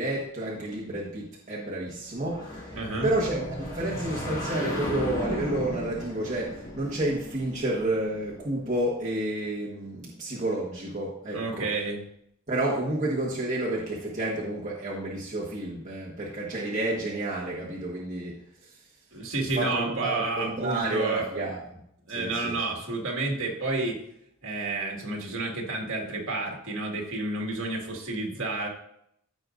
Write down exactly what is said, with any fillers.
letto, e anche lì Brad Pitt è bravissimo, uh-huh. però c'è una differenza sostanziale proprio a livello narrativo, cioè non c'è il Fincher cupo e psicologico, ecco. Ok. Però comunque ti consiglio di vederlo perché effettivamente comunque è un bellissimo film, eh, perché cioè, l'idea è geniale, capito? Quindi sì sì no, appunto, eh, sì, no, sì. no no assolutamente. E poi eh, insomma ci sono anche tante altre parti, no, dei film, non bisogna fossilizzare